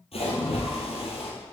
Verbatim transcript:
(no speech)